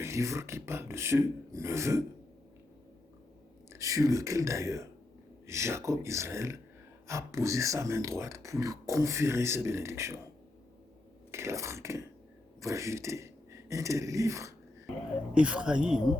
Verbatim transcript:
Le livre qui parle de ce neveu, sur lequel d'ailleurs Jacob Israël a posé sa main droite pour lui conférer ses bénédictions. Quel Africain va jeter un tel livre? Ephraïm